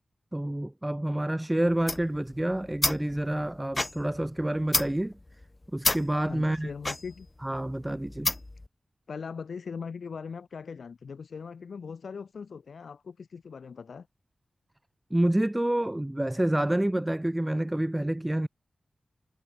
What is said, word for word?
तो अब हमारा शेयर मार्केट बच गया, एक बारी ज़रा आप थोड़ा सा उसके बारे में बताइए, उसके बाद हाँ, मैं। Share market. हाँ, बता दीजिए। पहले आप बताइए शेयर मार्केट के बारे में आप क्या क्या जानते हैं। देखो, शेयर मार्केट में बहुत सारे ऑप्शंस होते हैं, आपको किस किस के बारे में पता है? मुझे तो वैसे ज़्यादा नहीं पता है, क्योंकि मैंने कभी पहले किया नहीं।